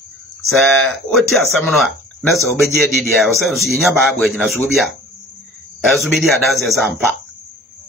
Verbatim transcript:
Sir, what tia Samona? That's obey, did I was saying, you never have waiting as will be. As will be the dancers and pa.